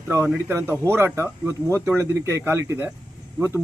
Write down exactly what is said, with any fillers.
ನಡೀತಾರಂಥ ಹೋರಾಟ ಇವತ್ತು ಮೂವತ್ತೇಳನೇ ದಿನಕ್ಕೆ ಕಾಲಿಟ್ಟಿದೆ. ಇವತ್ತು